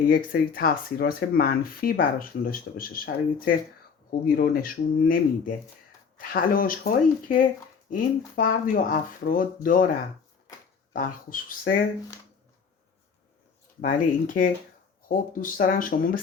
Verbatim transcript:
یک سری تاثیرات منفی براشون داشته باشه، شرایط خوبی رو نشون نمیده. تلاش هایی که این فرد یا افراد دارن در خصوص بله اینکه خب دوست دارن شما به